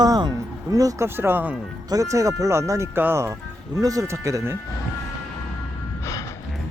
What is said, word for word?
음료수 값이랑 가격 차이가 별로 안 나니까 음료수를 찾게 되네.